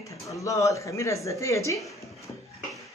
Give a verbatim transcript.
الله الخميره الذاتيه دي